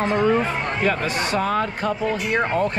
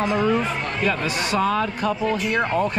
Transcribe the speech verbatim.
On the roof, you got the Sod couple here, all